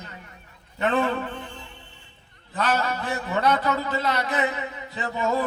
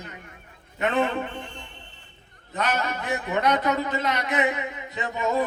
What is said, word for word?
ତେଣୁ ଯେ ଘୋଡ଼ା ଚଢୁଥିଲା ଆଗେ ସେ ବହୁ